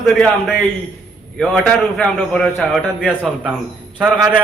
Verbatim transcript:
আমরা এই ওটার উপরে আমরা ভরসা ওটা দিয়ে চলতাম সরকারে